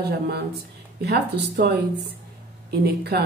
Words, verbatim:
amount, you have to store it in a can.